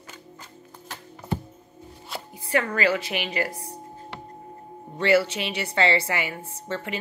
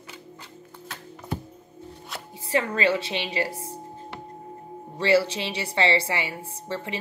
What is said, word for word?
some real changes. Real changes, fire signs. We're putting